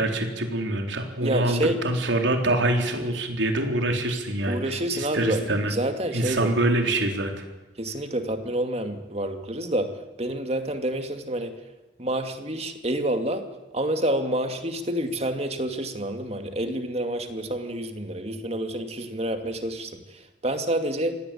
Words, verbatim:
gerçekçi bulmuyorum. Sen onu Yani şey aldıktan sonra daha iyisi olsun diye de uğraşırsın yani. uğraşırsın abi, İster za- istemez. zaten İnsan şeydi. böyle bir şey zaten. Kesinlikle tatmin olmayan varlıklarız da benim zaten demeye çalıştığım hani maaşlı bir iş eyvallah, ama mesela o maaşlı işte de yükselmeye çalışırsın, anladın mı? Hani elli bin lira maaş alıyorsan bunu yüz bin lira, yüz bin alıyorsan iki yüz bin lira yapmaya çalışırsın. Ben sadece